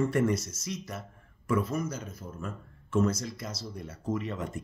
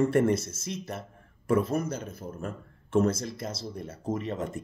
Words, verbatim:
necesita profunda reforma, como es el caso de la Curia Vaticana.